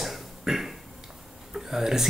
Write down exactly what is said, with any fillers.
uh, receive